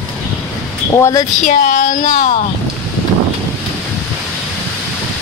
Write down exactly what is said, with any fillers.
我的天呐！